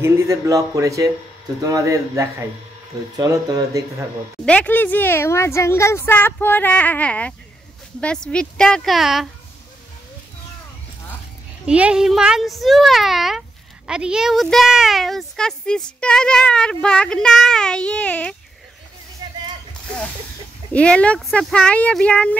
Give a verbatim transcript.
Hindi blog करेছে तो तुम्हारे देखाई तो चलो तुम्हारा देखते थको। देख लीजिए वहाँ जंगल साफ हो रहा है बस बिट्टा का। ये हिमांशु है और ये उदय उसका सिस्टर है और भागना है। ये ये लोग सफाई अभियान में